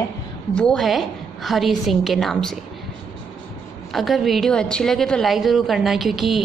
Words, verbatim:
वो है हरी सिंह के नाम से। अगर वीडियो अच्छी लगे तो लाइक ज़रूर करना, क्योंकि